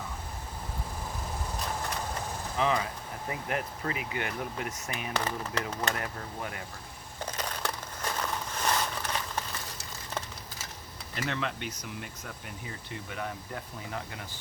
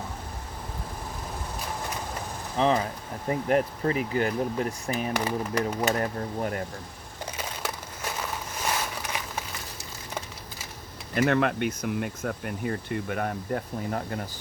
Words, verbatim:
Alright, I think that's pretty good. A little bit of sand, a little bit of whatever, whatever. And there might be some mix up in here too, but I'm definitely not going to